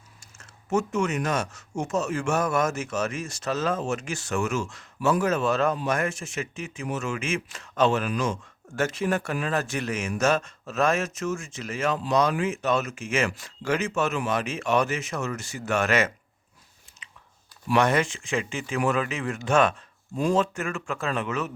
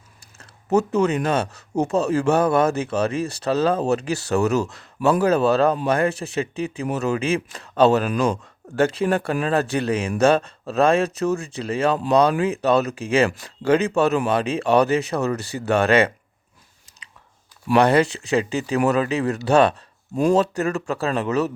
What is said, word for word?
ಪುತ್ತೂರಿನ ಉಪವಿಭಾಗಾಧಿಕಾರಿ ಸ್ಟೆಲ್ಲಾ ವರ್ಗೀಸ್ ಅವರು ಮಂಗಳವಾರ ಮಹೇಶ ಶೆಟ್ಟಿ ತಿಮುರೋಡಿ ಅವರನ್ನು ದಕ್ಷಿಣ ಕನ್ನಡ ಜಿಲ್ಲೆಯಿಂದ ರಾಯಚೂರು ಜಿಲ್ಲೆಯ ಮಾನ್ವಿ ತಾಲೂಕಿಗೆ ಗಡೀಪಾರು ಮಾಡಿ ಆದೇಶ ಹೊರಡಿಸಿದ್ದಾರೆ. ಮಹೇಶ್ ಶೆಟ್ಟಿ ತಿಮುರೋಡಿ ವಿರುದ್ಧ ಮೂವತ್ತೆರಡು ಪ್ರಕರಣಗಳು